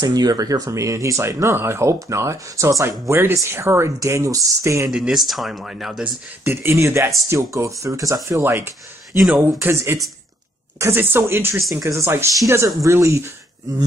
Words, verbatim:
thing you ever hear from me. And he's like, no, I hope not. So it's like, where does her and Daniel stand in this timeline now? Does, did any of that still go through? Because I feel like, you know, because it's, because it's so interesting, because it's like, she doesn't really